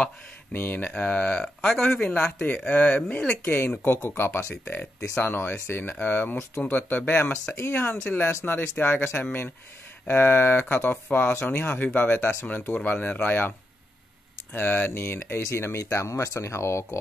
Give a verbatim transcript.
niin äh, aika hyvin lähti äh, melkein koko kapasiteetti, sanoisin. Äh, musta tuntuu, että toi B M S ihan silleen snadisti aikaisemmin äh, cut-offaa, se on ihan hyvä vetää semmoinen turvallinen raja, äh, niin ei siinä mitään. Mun mielestä se on ihan ok.